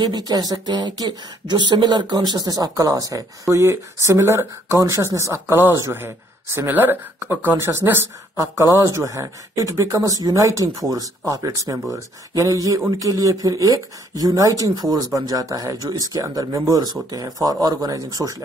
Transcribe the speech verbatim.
ये भी कह सकते हैं कि जो सिमिलर कॉन्शियसनेस ऑफ क्लास है, तो ये सिमिलर कॉन्शियसनेस ऑफ क्लास जो है, सिमिलर कॉन्शियसनेस ऑफ क्लास जो है, it becomes uniting force of its members, यानी ये उनके लिए फिर एक यूनाइटिंग फोर्स बन जाता है जो इसके अंदर मेंबर्स होते हैं फॉर ऑर्गेनाइजिंग सोशल